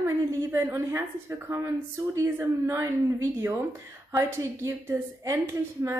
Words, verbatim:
Meine Lieben und herzlich willkommen zu diesem neuen Video. Heute gibt es endlich mal